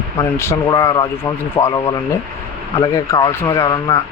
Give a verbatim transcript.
మన ఇన్స్టాని కూడా రాజు ఫార్మ్స్ని ఫాలో అవ్వాలండి. అలాగే కావాల్సిన వారు ఎవరన్నా